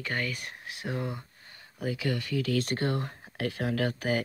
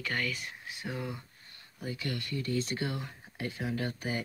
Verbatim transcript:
Hey guys, so like a few days ago I found out that